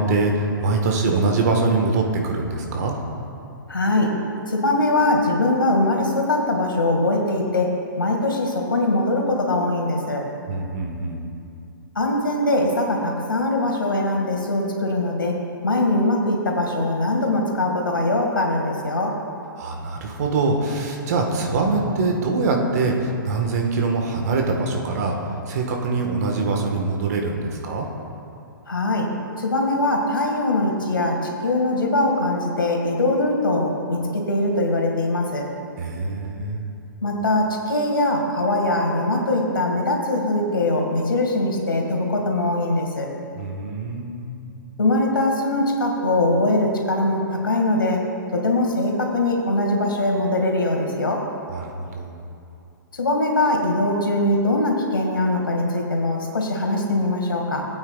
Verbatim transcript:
で毎年同じ場所に戻ってくるんですか？はい。ツバメは自分が生まれ育った場所を覚えていて、毎年そこに戻ることが多いんです。うんうんうん。安全で餌がたくさんある場所を選んで巣を作るので、前にうまくいった場所を何度も使うことがよくあるんですよ。あ、なるほど。じゃあツバメってどうやって何千キロも離れた場所から正確に同じ場所に戻れるんですか？はい。ツバメは太陽の位置や地球の磁場を感じて移動ルートを見つけていると言われています。へえ。また、地形や川や山といった目立つ風景を目印にして飛ぶことも多いんです。うーん。生まれた巣の近くを覚える力も高いので、とても正確に同じ場所へ戻れるようですよ。なるほど。ツバメが移動中にどんな危険に遭うのかについても少し話してみましょうか。